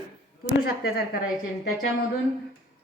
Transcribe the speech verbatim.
पुरुष अत्याचार करायचे आणि त्याच्यामधून